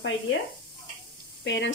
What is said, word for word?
By dear parents